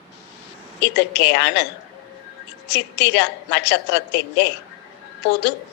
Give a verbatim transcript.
ഇതൊക്കെയാണ് ചിത്തിര നക്ഷത്രത്തിൻ്റെ പൊതു